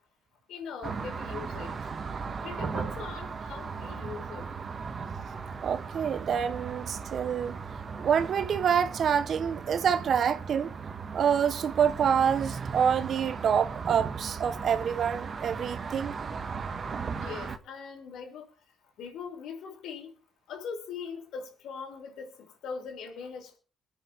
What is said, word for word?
in a heavy usage. It depends on how we use it. Okay, then still one hundred twenty watt charging is attractive, uh, super fast on the top ups of everyone, everything. Yes, and Vivo, Vivo V fifty also seems a strong with a six thousand mAh